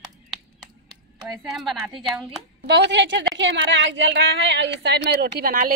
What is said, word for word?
तो ऐसे हम बनाती जाऊंगी। बहुत ही अच्छे देखिए हमारा आग जल रहा है और इस साइड में रोटी बना ले।